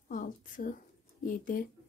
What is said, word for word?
altı, yedi,